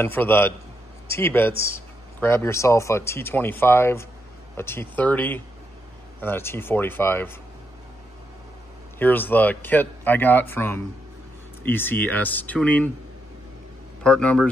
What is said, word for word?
And for the T-bits, grab yourself a T twenty-five, a T thirty, and then a T forty-five. Here's the kit I got from E C S Tuning. Part numbers.